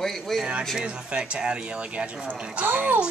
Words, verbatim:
Wait, wait. And activates effect to add a yellow gadget from deck to hand.